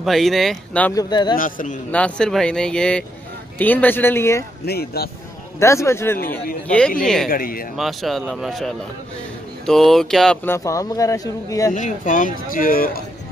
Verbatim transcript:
भाई ने नाम क्या बताया था? नासिर नासिर भाई ने ये तीन बछड़े लिए? नहीं, दस दस बछड़े लिए। ये भी है माशाल्लाह माशाल्लाह। तो क्या अपना फार्म वगैरह शुरू किया? नहीं, फार्म